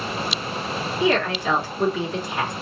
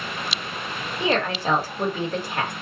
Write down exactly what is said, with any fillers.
Here, I felt, would be the test.